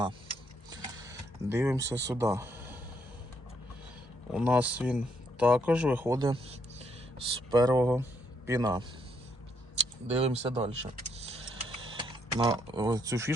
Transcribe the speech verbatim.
Дивимося сюди. У нас він також виходить з першого піна. Дивимося далі. На цю фішку